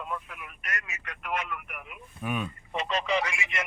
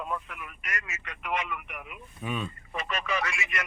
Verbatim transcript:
సమస్యలు ఉంటే మీ పెద్దవాళ్ళు ఉంటారు. ఒక్కొక్క రిలీజియన్